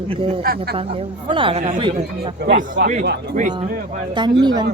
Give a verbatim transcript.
இருக்கு. இங்க பாருங்க எவ்வளவு அழகான தண்ணி வந்து